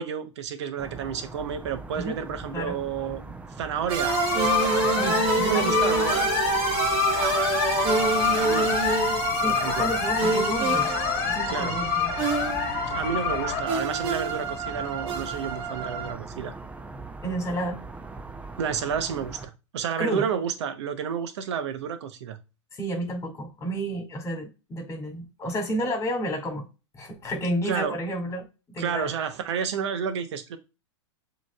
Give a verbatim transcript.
que sí que es verdad que también se come, pero puedes meter, por ejemplo, claro. zanahoria. Claro. A mí no me gusta. Además, a mí la verdura cocida no, no soy yo muy fan de la verdura cocida. ¿En ensalada? La ensalada sí me gusta. O sea, la verdura me gusta. Lo que no me gusta es la verdura cocida. Sí, a mí tampoco. A mí, o sea, depende. O sea, si no la veo, me la como. Porque en guisa, claro. por ejemplo. Claro, o sea, la zanahoria si no es lo que dices.